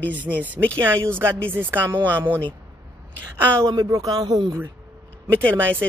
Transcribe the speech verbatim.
business. Me can't use God business because I want money. Ah, when me broke and hungry, me tell myself,